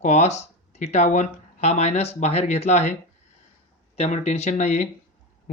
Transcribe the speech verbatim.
Cos theta one हा minus बाहेर घेतला आहे त्यामुळे टेन्शन नाही आहे.